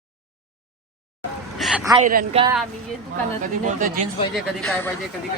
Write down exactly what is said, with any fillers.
iron का आम्ही दुकानात कधी बोलतो जीन्स पाहिजे, कधी काय पाहिजे, कधी काय